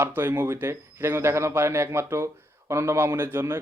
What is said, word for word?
তো এই মুভিতে সেটা কিন্তু দেখানো পারেনি একমাত্র অনন্য মামুনের জন্য।